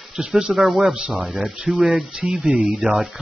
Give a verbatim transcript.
Just visit our website at two egg t v dot com.